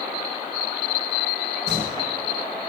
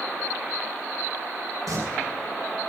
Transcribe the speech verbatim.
(no speech)